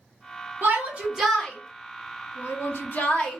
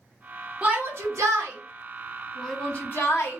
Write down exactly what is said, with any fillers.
Why won't you die? Why won't you die?